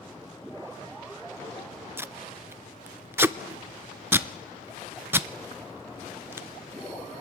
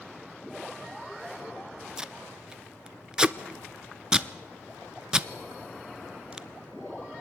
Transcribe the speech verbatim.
(no speech)